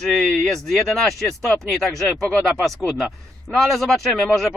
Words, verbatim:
jest jedenaście stopni, także pogoda paskudna. No ale zobaczymy, może